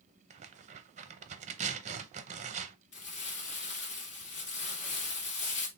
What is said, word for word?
(no speech)